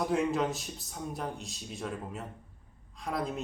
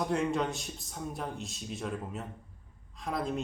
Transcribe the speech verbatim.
사도행전 십삼 장 이십이 절에 보면 하나님이